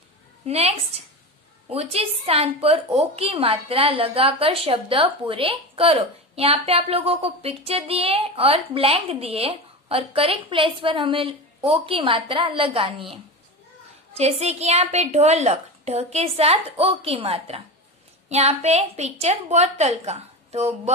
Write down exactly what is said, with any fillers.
Next, उचित स्थान पर ओ की मात्रा लगाकर शब्द पूरे करो। यहाँ पे आप लोगों को पिक्चर दिए और ब्लैंक दिए और करेक्ट प्लेस पर हमें ओ की मात्रा लगानी है। जैसे कि यहाँ पे ढोलक, ढ के साथ ओ की मात्रा। यहाँ पे पिक्चर बोतल का, तो ब